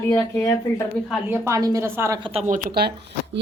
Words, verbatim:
खाली रखे हैं, फिल्टर भी खाली है, पानी मेरा सारा ख़त्म हो चुका है।